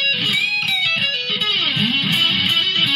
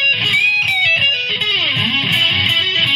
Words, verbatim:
(no speech)